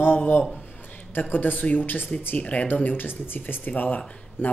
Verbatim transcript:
Ovo, tako da su i učesnici, redovni učesnici festivala